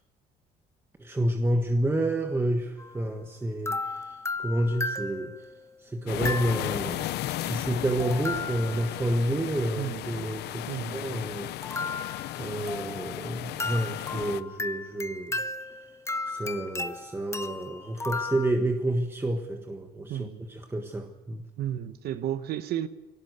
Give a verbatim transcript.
Changement d'humeur, euh, enfin, c'est, comment dire, c'est, c'est quand même, euh, c'est tellement beau qu'un enfant est né, euh, que, que franchement, euh, euh, ouais, je, je, je- ça, ça a renforcé mes, mes convictions, en fait, on- si on peut dire comme ça. Mm. Hmm, c'est beau. C'est, c'est